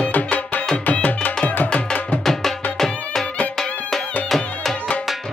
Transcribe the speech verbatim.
(no speech)